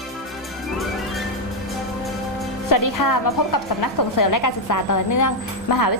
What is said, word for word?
สวัสดีค่ะมาพบกับสำนักส่งเสริมและการศึกษาต่อเนื่องมหาวิทยาลัย